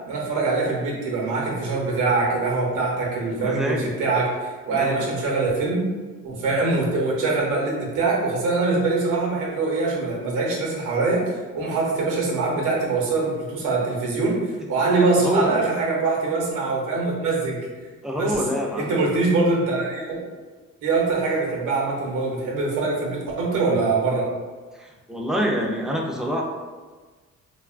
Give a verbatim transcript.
انا اتفرج عليها في البيت، تبقى معاك الفشار بتاعك، القهوه بتاعتك، الفاهم مزاج. الكوتش بتاعك، وقاعد يا باشا مشغل الفيلم وفاهم وت- وتشغل بقى النت بتاعك. وخاصه انا بالنسبه لي بصراحه بحب اللي هو ايه، عشان ما ما ازعجش الناس اللي حواليا، اقوم حاطط يا باشا السماعات بتاعتي بوصلها بالبلوتوث على التلفزيون، وعلي بقى الصوت على هو اخر حاجه براحتي واسمع وفاهم واتمزج. هو ده بس يا انت ما معلم. قلتليش برضه انت ايه، إيه اكتر حاجه بتحبها عامه برضه؟ بتحب تتفرج في البيت اكتر ولا بره؟ والله يعني انا كصلاح